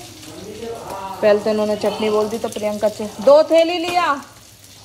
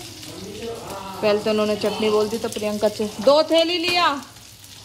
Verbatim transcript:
पहले तो उन्होंने चटनी बोल दी तो प्रियंका से दो थैली लिया।